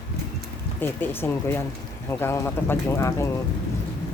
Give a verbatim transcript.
Titiisin ko yan hanggang matupad yung aking